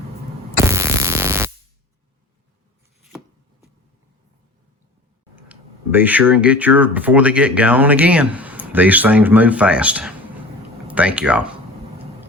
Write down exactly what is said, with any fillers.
Be sure and get yours before they get gone again. These things move fast. Thank you all.